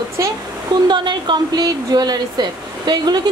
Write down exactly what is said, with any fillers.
হচ্ছে কুন্দনের complete jewellery set. তো এগুলো